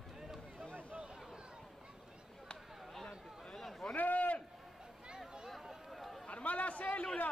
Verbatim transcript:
¡Con él! ¡Arma la célula!